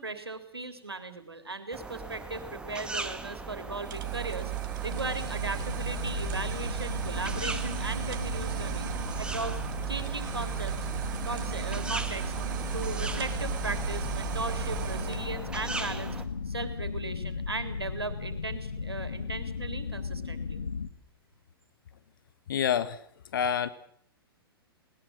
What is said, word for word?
pressure feels manageable, and this perspective prepares the learners for evolving careers requiring adaptability, evaluation, collaboration, and continuous learning across changing concepts, conce- uh, contexts through reflective practice, mentorship, resilience, and balanced self regulation, and developed inten- uh, intentionally consistently. Yeah, and